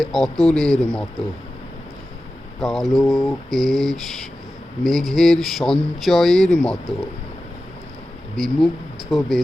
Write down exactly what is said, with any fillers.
অতলের মতো কালো কেশ মেঘের সঞ্চয়ের মতো বিমুগ্ধ